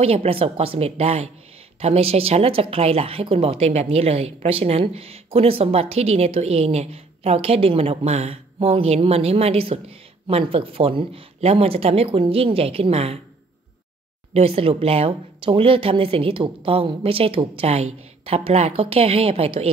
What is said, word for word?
ก็ยังประสบความสำเร็จได้ถ้าไม่ใช่ฉันแล้วจะใครล่ะให้คุณบอกตัวเองแบบนี้เลยเพราะฉะนั้นคุณสมบัติที่ดีในตัวเองเนี่ยเราแค่ดึงมันออกมามองเห็นมันให้มากที่สุดมันฝึกฝนแล้วมันจะทำให้คุณยิ่งใหญ่ขึ้นมาโดยสรุปแล้วจงเลือกทำในสิ่งที่ถูกต้องไม่ใช่ถูกใจถ้าพลาดก็แค่ให้อภัยตัวเอง